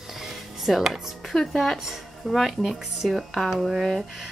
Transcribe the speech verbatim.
So let's put that right next to our